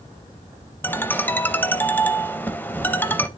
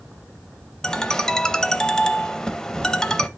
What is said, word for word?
(no speech)